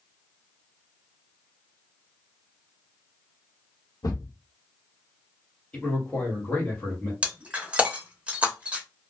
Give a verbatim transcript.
It would require a great effort of me-